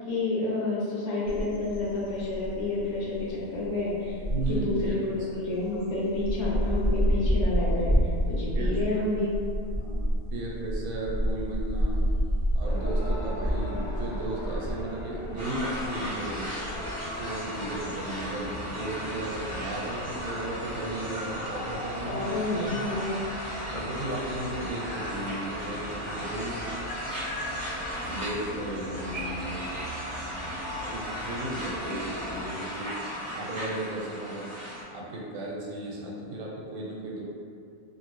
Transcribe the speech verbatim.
कि सोसाइटी के अंदर ज़्यादा प्रेशर है पीयर प्रेशर के चक्कर में कि जी। दूसरे लोग सुन रहे हैं हम फिर पीछा हम भी पीछे ना रह जाएं तो जी पी रहे हैं बिल्कुल। हम भी। पीयर प्रेशर, कूल बनना और दोस्तों का भाई जो दोस्त ऐसे मतलब एक टीम मस्ती है चलो, कुछ ऐसी चीज़ें होती हैं जब दोस्त लोग ऐसे बाहर होते हैं तो वो तो वही रहना चाहते हैं कि हाँ भाई हाँ चलो, हाँ और कुछ बातें उनको ठीक होती हैं मतलब वही दोस्त लोग ऐसे होना चाहिए। तो वो भी बहुत हो सकती है क्योंकि अगर जैसे मतलब आपके पेरेंट्स नहीं है साथ तो फिर आपको कोई ना कोई तो